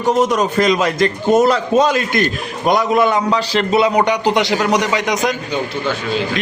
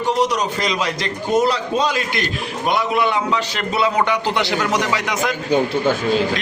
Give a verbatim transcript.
কবুতরও fail ভাই, যে quality, গলাগুলা লম্বা, শেপগুলা মোটা, তোতা শেপের মধ্যে পাইতেছেন।